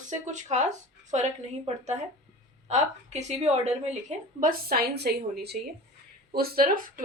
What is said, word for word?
उससे कुछ खास फ़र्क नहीं पड़ता है, आप किसी भी ऑर्डर में लिखें, बस साइन सही होनी चाहिए। उस तरफ